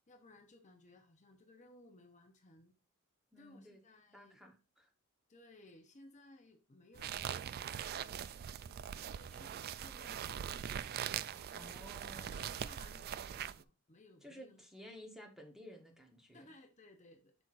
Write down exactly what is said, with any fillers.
要不然就感觉好像这个任务没完成。但我现在打卡。对，现在没有。没有。就是体验一下本地人的感觉。对对对对。